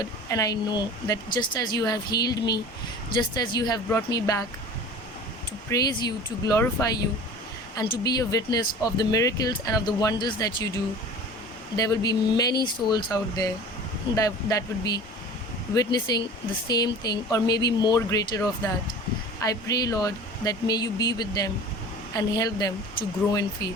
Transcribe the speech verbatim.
And I know that just as you have healed me, just as you have brought me back to praise you, to glorify you, and to be a witness of the miracles and of the wonders that you do, there will be many souls out there that, that would be witnessing the same thing, or maybe more greater of that. I pray, Lord, that may you be with them and help them to grow in faith.